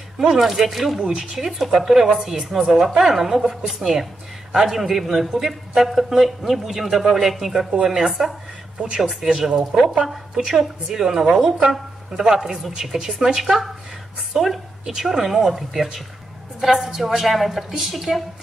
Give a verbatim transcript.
Можно взять любую чечевицу, которая у вас есть, но золотая намного вкуснее. Один грибной кубик, так как мы не будем добавлять никакого мяса, пучок свежего укропа, пучок зеленого лука, два-три зубчика чесночка, соль и черный молотый перчик. Здравствуйте, уважаемые подписчики!